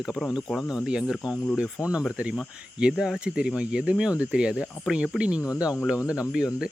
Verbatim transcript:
அதுக்கப்புறம் வந்து குழந்தை வந்து எங்கே இருக்கும், அவங்களுடைய ஃபோன் நம்பர் தெரியுமா, எதாச்சும் தெரியுமா, எதுவுமே வந்து தெரியாது. அப்புறம் எப்படி நீங்கள் வந்து அவங்கள வந்து நம்பி வந்து